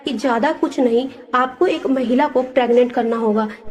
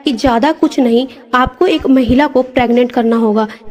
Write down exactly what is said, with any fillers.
कि ज़्यादा कुछ नहीं, आपको एक महिला को प्रेग्नेंट करना होगा।